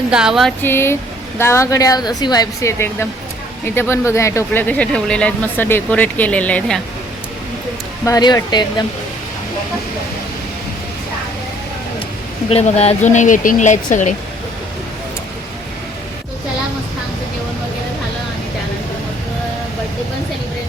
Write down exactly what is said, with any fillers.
गावाची गावाकडे अशी वाइब्स येते एकदम. इथे पण बघा टोपल्या कशा ठेवलेल्या आहेत, मस्त डेकोरेट केलेल्या आहेत. ह्या भारी वाटते एकदम. इकडे बघा अजूनही वेटिंगला आहेत सगळे. तो चला मस्त आमचं जेवण वगैरे झालं आणि त्यानंतर मग बर्थडे पण सेलिब्रेट